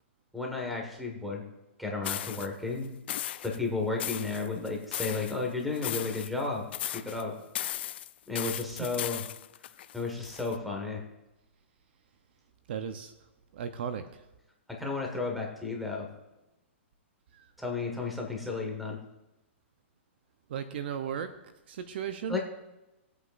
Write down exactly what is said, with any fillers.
When I actually would get around to working, the people working there would like say like, "Oh, you're doing a really good job. Keep it up." And it was just so, it was just so funny. That is iconic. I kind of want to throw it back to you though. Tell me, tell me something silly you've done. Like in a work situation? Like,